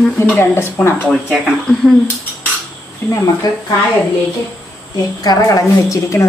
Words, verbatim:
പിന്നെ രണ്ട് സ്പൂൺ അപ്പം ഒഴിച്ചേക്കണം. പിന്നെ നമുക്ക് കായ അതിലേക്ക് കറ കളഞ്ഞ് വെച്ചിരിക്കുന്നത്